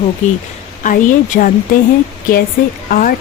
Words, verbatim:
होगी। आइए जानते हैं कैसे आठ